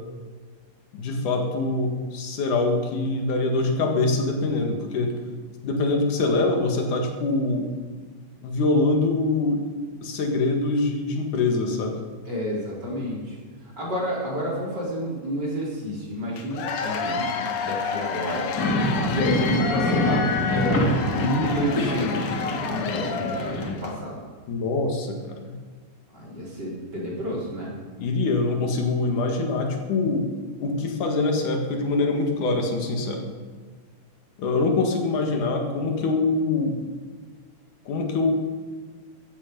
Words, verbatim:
de fato ser algo que daria dor de cabeça dependendo, porque dependendo do que você leva, você tá, tipo, violando segredos de, de empresa, sabe? É, exatamente. Agora, agora vamos fazer um, um exercício. Imagina que você no passado. Nossa, cara. Aí ia ser tenebroso, né? Iria, eu não consigo imaginar, tipo, o que fazer nessa época de maneira muito clara, sendo sincero. Eu não consigo imaginar como que eu... Como que eu